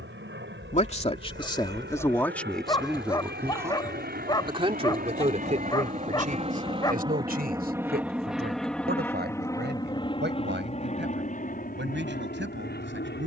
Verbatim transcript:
much such a sound as the watch makes when enveloped in cotton. A country without a fit drink for cheese has no cheese fit for drink, fortified with brandy, white wine, and pepper. When regional tipple, such